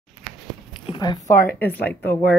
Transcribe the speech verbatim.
My fart is like the worst.